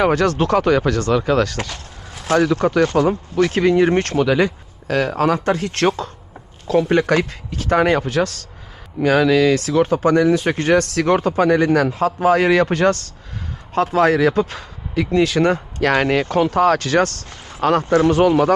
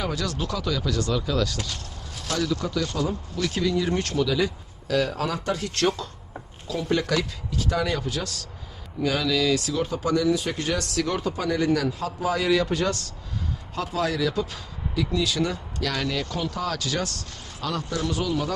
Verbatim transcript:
yapacağız? Ducato yapacağız arkadaşlar. Hadi Ducato yapalım. Bu iki bin yirmi üç modeli. Ee, anahtar hiç yok. Komple kayıp. İki tane yapacağız. Yani sigorta panelini sökeceğiz. Sigorta panelinden hot wire yapacağız. Hot wire yapıp ignition'ı yani kontağı açacağız. Anahtarımız olmadan